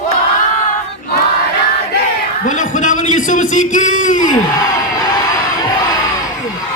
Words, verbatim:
बोलो खुदावंद यीशु मसीह की।